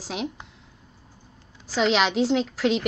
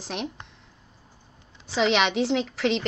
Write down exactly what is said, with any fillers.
same. So yeah, these make pretty big